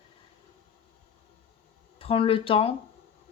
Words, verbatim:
Prendre le temps